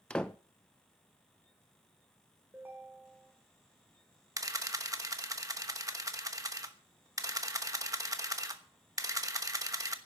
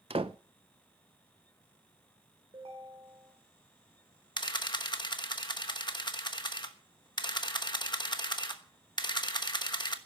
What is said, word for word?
(no speech)